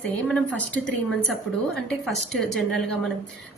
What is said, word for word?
మనం first three months అప్పుడు అంటే ఫస్ట్ జనరల్గా మనం